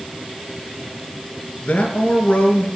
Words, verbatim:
That R row